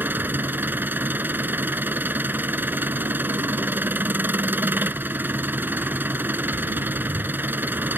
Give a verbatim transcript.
(no speech)